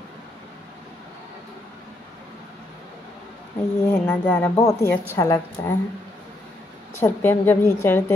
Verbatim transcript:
ये है नज़ारा, बहुत ही अच्छा लगता है। छत पे हम जब ही चढ़ते